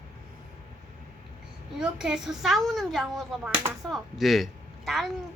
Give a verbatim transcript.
이렇게 해서 싸우는 경우가 많아서 네. 다른